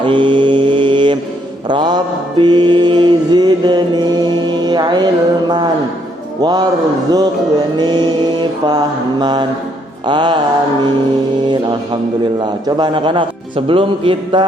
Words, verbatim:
Rabbi zidni ilman warzuqni fahman. Amin. Alhamdulillah. Coba anak-anak, sebelum kita